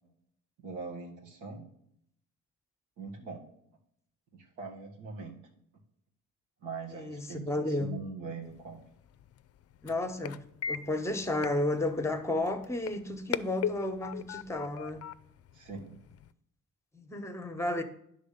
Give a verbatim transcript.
da orientação. Muito bom. A gente fala em outro momento. Mas a Isso, valeu. Mundo aí do C O P. Nossa, pode deixar. Eu da, da C O P e tudo que volta ao marketing digital, né? Sim. Valeu.